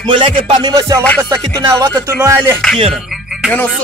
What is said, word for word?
Moleque, pra mim você é louca, só que tu não é louca, tu não é alerquina. Eu não sou